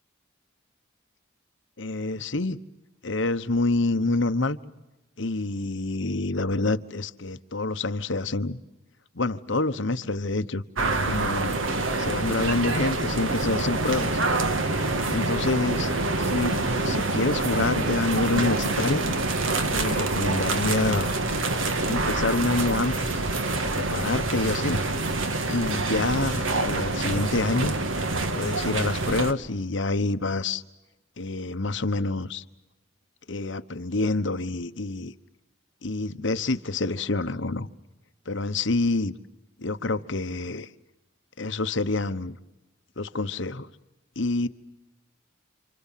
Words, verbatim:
Eh, sí, es muy, muy normal y la verdad es que todos los años se hacen, bueno, todos los semestres de hecho, como se acumulan de gente, siempre se hacen pruebas. Entonces, si, si quieres jugarte a nivel universitario, te recomendaría empezar un año antes, prepararte y así. Y ya al siguiente año puedes ir a las pruebas y ya ahí vas eh, más o menos eh, aprendiendo y, y, y ves si te seleccionan o no. Pero en sí, yo creo que esos serían los consejos. Y